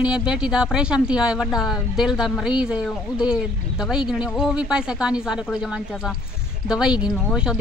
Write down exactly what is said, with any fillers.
बेटी का ऑपरेशन थी है वड्डा दिल का मरीज है उदे दवाई गिननी वो भी पैसे कानी साढ़े को जमान चा दवाई गिनो